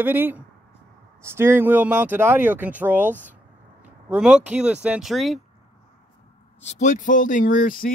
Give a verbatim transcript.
steering wheel mounted audio controls, remote keyless entry, split folding rear seat.